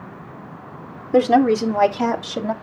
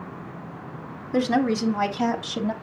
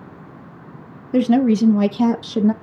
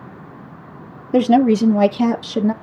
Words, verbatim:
There's no reason why cats should not